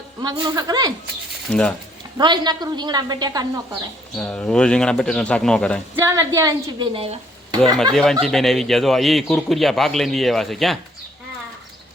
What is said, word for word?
મગનું શાક કરે ના રોજ ના કરું રીંગણા બટેકા ન કરાય રોજ રીંગણા બટેકાનું શાક ન કરાય જાને દેવાંશી બેન આવ્યા જો એમાં દેવાંશી બેન આવી ગયા જો એ કુરકુરિયા ભાગ લઈને આવ્યા છે ક્યાં